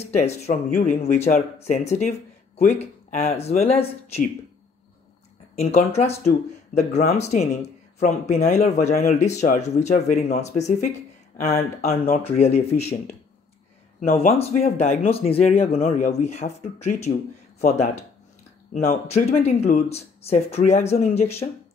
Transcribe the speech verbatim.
tests from urine which are sensitive, quick, as well as cheap. In contrast to the gram staining from penile or vaginal discharge, which are very non-specific and are not really efficient. Now, once we have diagnosed Neisseria gonorrhea, we have to treat you for that. Now, treatment includes ceftriaxone injection,